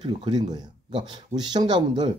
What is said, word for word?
그린 거예요. 그러니까 우리 시청자분들